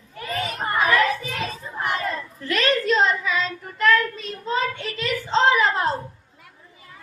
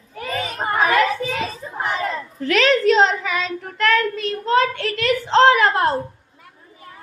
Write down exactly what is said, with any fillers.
Raise your hand to tell me what it is all about.